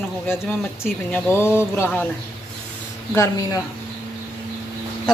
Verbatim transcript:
ਹੋ ਗਿਆ ਜਿਵੇਂ ਮੱਚੀ ਪਈਆਂ, ਬਹੁਤ ਬੁਰਾ ਹਾਲ ਹੈ ਗਰਮੀ ਨਾਲ।